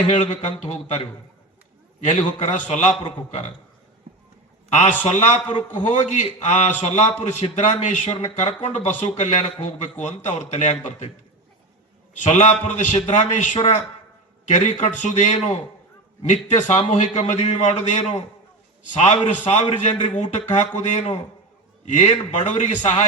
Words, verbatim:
ಹೇಳ್ಬೇಕಂತ ಹೋಗ್ತಾರೆ ಇವರು. ಎಲ್ಲಿ ಹೋಗ್ತಾರ? ಸೊಲ್ಲಾಪುರಕ್ಕೆ ಹೋಗ್ತಾರ. ಆ ಸೊಲ್ಲಾಪುರಕ್ಕೆ ಹೋಗಿ ಆ ಸೊಲ್ಲಾಪುರ ಸಿದ್ದರಾಮೇಶ್ವರನ ಕರ್ಕೊಂಡು ಬಸವ ಕಲ್ಯಾಣಕ್ಕೆ ಹೋಗ್ಬೇಕು ಅಂತ ಅವ್ರ ತಲೆಯಾಗ ಬರ್ತೈತಿ. ಸೊಲ್ಲಾಪುರದ ಸಿದ್ದರಾಮೇಶ್ವರ ಕೆರಿ ಕಟ್ಸುದೇನು, ನಿತ್ಯ ಸಾಮೂಹಿಕ ಮದುವೆ ಮಾಡೋದೇನು, ಸಾವಿರ ಸಾವಿರ ಜನರಿಗೆ ಊಟಕ್ಕೆ ಹಾಕೋದೇನು, ಏನ್ ಬಡವರಿಗೆ ಸಹಾಯ